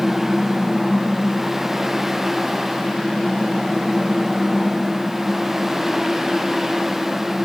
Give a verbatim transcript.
(no speech)